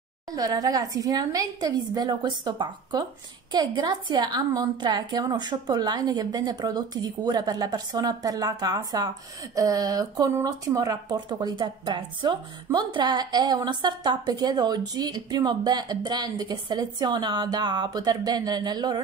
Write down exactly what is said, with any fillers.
Allora ragazzi, finalmente vi svelo questo pacco che grazie a Montre, che è uno shop online che vende prodotti di cura per la persona, per la casa, eh, con un ottimo rapporto qualità e prezzo. Montre è una startup che ad oggi il primo brand che seleziona da poter vendere nel loro